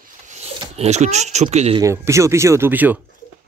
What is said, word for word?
इसको छुप के दे देंगे। पीछे हो पीछे हो तू पीछे हो।